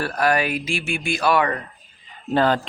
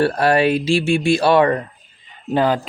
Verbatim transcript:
ay D B B R na